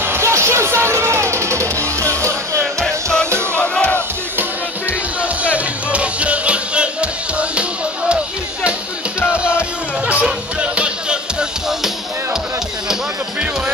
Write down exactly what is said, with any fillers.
Quando pivo